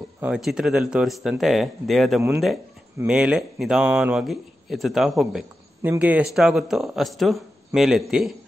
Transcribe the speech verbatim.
ಚಿತ್ರದಲ್ಲಿ ತೋರಿಸಿದಂತೆ ದೇಹದ ಮುಂದೆ ಮೇಲೆ ನಿಧಾನವಾಗಿ ಎತ್ತುತ್ತಾ ಹೋಗಬೇಕು. ನಿಮಗೆ ಎಷ್ಟಾಗುತ್ತೋ ಅಷ್ಟು ಮೇಲೆತ್ತಿ